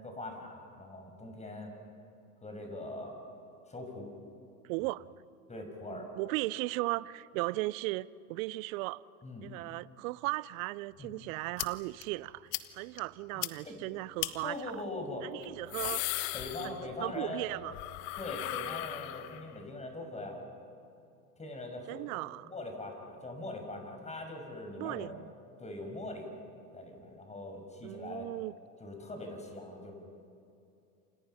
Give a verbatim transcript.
这个画法，然后冬天喝这个熟普。普洱。对，普洱。我必须说有一件事，我必须说，嗯、这个喝花茶就听起来好女性了，很少听到男生在喝花茶。不不不不，那你一直喝，很很普遍吗？对，北方、天津、北京人都喝呀。天津人的真的茉莉花茶叫茉莉花茶，它就是茉莉，对，有茉莉在里面，然后沏起来就是特别的香，就